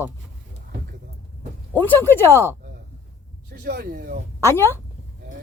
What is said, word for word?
엄청 크죠? 네. 실시간이에요. 아니요?